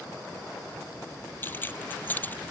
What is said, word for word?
(no speech)